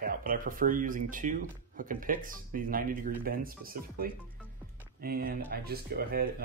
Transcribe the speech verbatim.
out, but I prefer using two hook and picks, these ninety degree bends specifically. And I just go ahead and